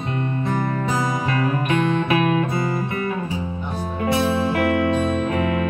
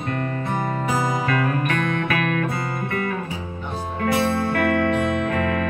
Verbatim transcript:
(no speech)